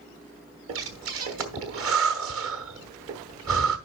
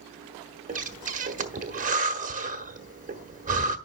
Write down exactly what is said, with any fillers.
(no speech)